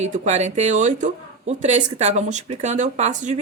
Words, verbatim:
quarenta e oito, o três que estava multiplicando eu passo de